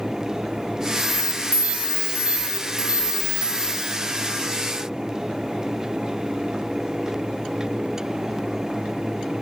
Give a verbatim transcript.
(no speech)